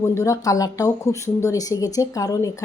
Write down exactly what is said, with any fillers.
বন্ধুরা কালারটাও খুব সুন্দর এসে গেছে, কারণ এখানে